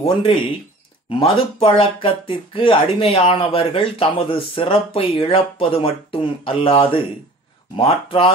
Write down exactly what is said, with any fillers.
ஒன்றில் மதுப்பழக்கத்திற்கு அடிமையானவர்கள் தமது சிறப்பை இழப்பது மட்டும் அல்லாது மாற்றாக